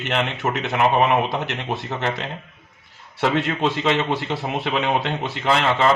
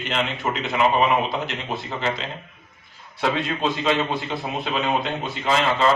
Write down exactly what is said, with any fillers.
यानी छोटी रचनाओं का बना होता है जिन्हें कोशिका कहते हैं। सभी जीव कोशिका या कोशिका समूह से बने होते हैं। कोशिकाएं आकार